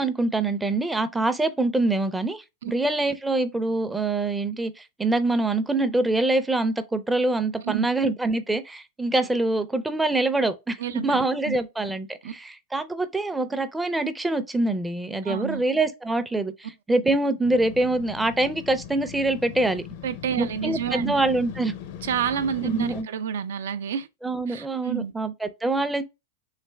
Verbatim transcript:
అనుకుంటానంటే అండి, ఆ కాసేపు ఉంటుందేమో కానీ, రియల్ లైఫ్‌లో ఇప్పుడు ఆహ్, ఏంటి ఇందాక మనం అనుకున్నట్టు రియల్ లైఫ్‌లో అంత కుట్రలు, అంత హ్మ్. పన్నాగాలు పన్నితే ఇంకసలు కుటుంబాలు నిలబడవు. నిలబడవు. మామూలుగా హ్మ్. చెప్పాలంటే. హ్మ్. కాకపోతే ఒక రకమైన అడిక్షన్ వచ్చిందండి. అది ఎవరు అవును. రియలైజ్ కావట్లేదు. హ్మ్. రేపేమవుతుంది? రేపేమవుతుంది? ఆ టైంకి ఖచ్చితంగా సీరియల్ పెట్టేయాలి. పెట్టేయాలి. ముఖ్యంగా నిజమే అండి. పెద్దవాళ్ళుంటారు. చాలా అమ్మో! మందున్నారు ఇక్కడ గూడాను అలాగే. అవును. అవును. హ్మ్. ఆ పెద్దవాళ్ళ